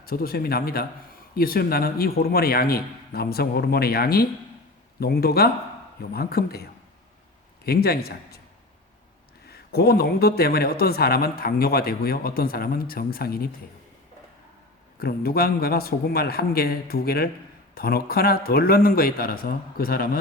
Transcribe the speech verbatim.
저도 수염이 납니다. 이 수염 나는 이 호르몬의 양이, 남성 호르몬의 양이 농도가 요만큼 돼요. 굉장히 작죠. 그 농도 때문에 어떤 사람은 당뇨가 되고요. 어떤 사람은 정상인이 돼요. 그럼 누군가가 소금알 한 개, 두 개를 더 넣거나 덜 넣는 거에 따라서 그 사람은